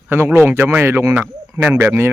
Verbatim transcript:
ถ้านกโล่งจะไม่ลงหนักแน่นแบบนี้